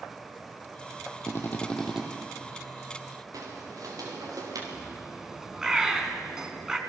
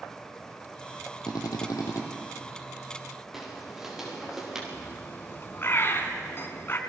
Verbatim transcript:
(no speech)